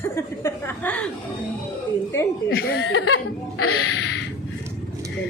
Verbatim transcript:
ตื่นเต้นตื่นเต้นตื่นเต้น